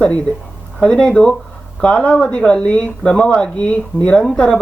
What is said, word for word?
ಸರಿ ಇದೆ. ಹದಿನೈದು ಕಾಲಾವಧಿಗಳಲ್ಲಿ ಕ್ರಮವಾಗಿ ನಿರಂತರ